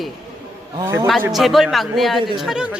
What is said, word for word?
아, 재벌 막내 아들 촬영